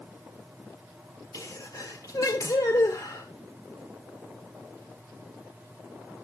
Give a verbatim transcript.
(no speech)